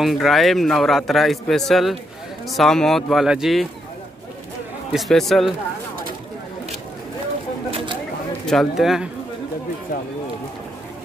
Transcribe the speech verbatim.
Long drive Navratra special Samode Balaji special चलते हैं।